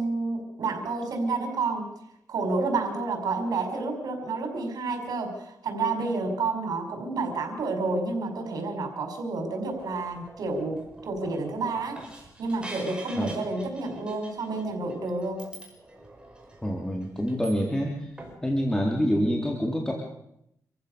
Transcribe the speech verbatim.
Ừm, bạn tôi sinh ra đứa con, khổ nỗi là bạn tôi là có em bé từ lúc lúc nó lớp mười hai cơ, thành ra bây giờ con nó cũng bảy tám tuổi rồi, nhưng mà tôi thấy là nó có xu hướng tính dục là kiểu thuộc về giới tính thứ ba á, nhưng mà kiểu được không Ừ. được gia đình chấp nhận luôn, xong bên nhà nội trừ luôn. Ồ, cũng tội nghiệp ha. Ê, nhưng mà ví dụ như có cũng có